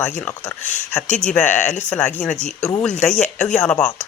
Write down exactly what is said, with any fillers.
العجين اكتر. هبتدي بقى الف العجينه دي رول ضيق قوي على بعض،